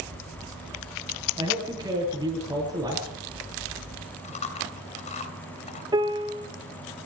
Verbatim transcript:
I hope you care to be recalled to life.